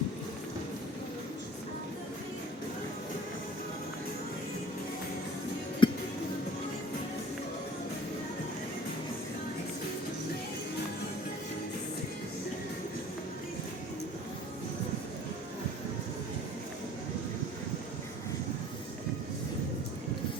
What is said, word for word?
(no speech)